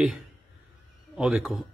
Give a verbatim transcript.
ਉਹ ਦੇਖੋ